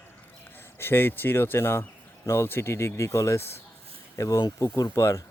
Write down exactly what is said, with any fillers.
সেই চিরচেনা Nalchity degree college এবং পুকুরপাড়